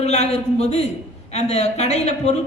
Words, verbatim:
இருக்கும்போது அந்த கடையில பொருள்